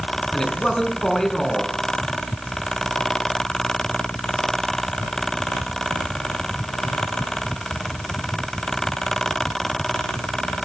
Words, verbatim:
Elle est poison for it all.